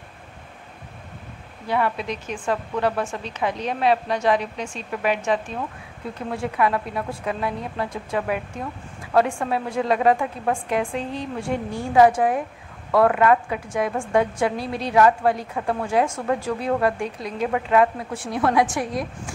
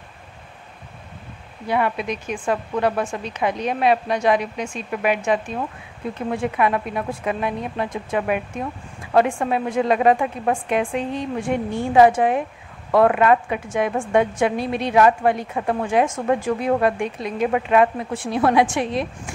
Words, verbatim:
यहाँ पे देखिए सब पूरा बस अभी खाली है। मैं अपना जा रही हूँ अपने सीट पे बैठ जाती हूँ, क्योंकि मुझे खाना पीना कुछ करना नहीं है, अपना चुपचाप बैठती हूँ। और इस समय मुझे लग रहा था कि बस कैसे ही मुझे नींद आ जाए और रात कट जाए, बस दस जर्नी मेरी रात वाली ख़त्म हो जाए। सुबह जो भी होगा देख लेंगे, बट रात में कुछ नहीं होना चाहिए।